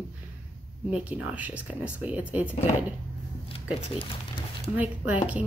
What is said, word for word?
Mickey nauseous kind of sweet. It's it's good, good sweet. I'm like lacking